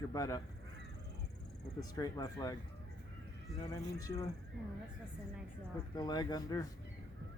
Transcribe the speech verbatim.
your butt up with a straight left leg. You know what I mean, Sheila? Oh, that's just a nice little... Hook the leg under.